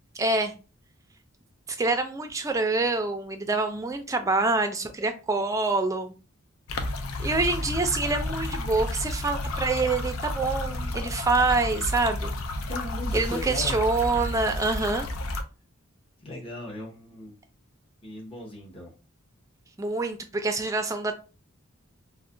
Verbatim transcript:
É, diz que ele era muito chorão, ele dava muito trabalho, só queria colo. E hoje em dia, assim, ele é muito de boa, que você fala pra ele, tá bom, ele faz, sabe? Ah, Ele que não legal. questiona, aham, Que legal, é um menino bonzinho, então. muito, porque essa geração da